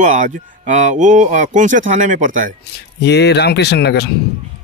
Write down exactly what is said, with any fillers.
आज आ, वो आ, कौन से थाने में पड़ता है? ये रामकृष्ण नगर।